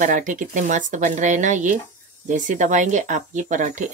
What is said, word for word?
पराठे कितने मस्त बन रहे हैं ना। ये जैसे दबाएंगे आप ये पराठे